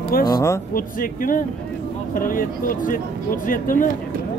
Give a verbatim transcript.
o'ttiz ikkimi? qirq yetti o'ttiz yetti o'ttiz yettimi?